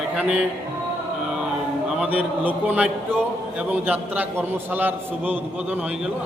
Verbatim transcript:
এখানে আমাদের লোকনাট্য এবং যাত্রা কর্মশালার শুভ উদ্বোধন হয়ে গেল।